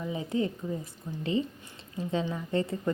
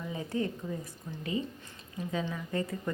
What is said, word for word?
వాళ్ళు అయితే ఎక్కువ వేసుకోండి. ఇంకా నాకైతే